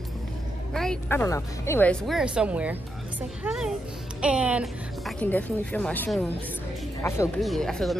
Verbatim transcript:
right? I don't know. Anyways, we're somewhere. Say hi. And I can definitely feel my shrooms. I feel good. I feel amazing.